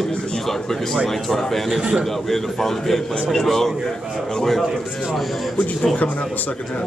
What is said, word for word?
use our quickest and length to our advantage, and uh, we ended up following the game plan pretty well. Got a win. What did you think coming out in the second half?